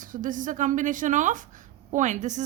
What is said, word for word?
So this is a combination of point. This is